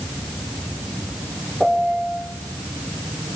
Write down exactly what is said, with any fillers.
(no speech)